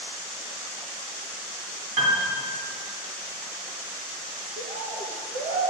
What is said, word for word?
(no speech)